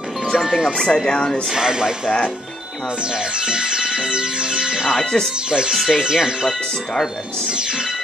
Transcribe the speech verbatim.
Jumping upside down is hard like that. Okay. Oh, I can just, like, stay here and collect Starbits.